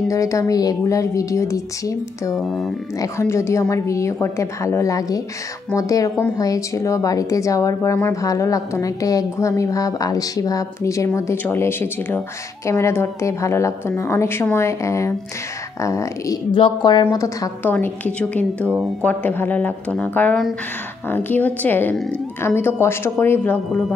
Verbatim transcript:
ধরে তো আমি রেগুলার ভিডিও দিচ্ছি, তো এখন যদিও আমার ভিডিও করতে ভালো লাগে, মধ্যে এরকম হয়েছিল বাড়িতে যাওয়ার পর আমার ভালো লাগতো না, একটা একঘেয়েমি ভাব, আলসি ভাব নিজের মধ্যে চলে এসেছিল, ক্যামেরা ধরতে ভালো লাগতো না। অনেক সময় ব্লগ করার মতো থাকতো অনেক কিছু, কিন্তু করতে ভালো লাগতো না। কারণ কি হচ্ছে, আমি তো কষ্ট করেই ব্লগগুলো